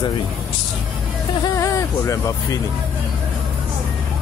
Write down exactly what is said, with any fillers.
Problème pas fini.